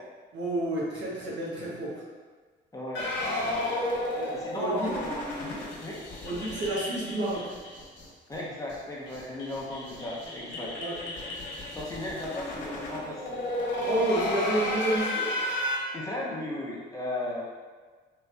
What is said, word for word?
Oh, très très belle, très propre. Ouais. C'est non, on dit que c'est la Suisse du Maroc. Exact, exact. Mille ans plus tard. Exact. Sentinelle, ça passe le fantastique. Oh, vous avez Israël, oui, oui. Euh,